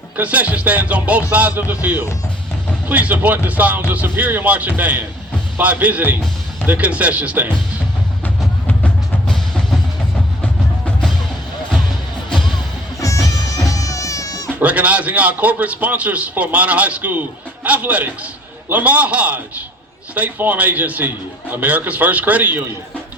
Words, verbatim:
Concession stands on both sides of the field. Please support the sounds of Superior Marching Band by visiting the concession stands. Recognizing our corporate sponsors for Minor High School Athletics, Lamar Hodge, State Farm Agency, America's First Credit Union,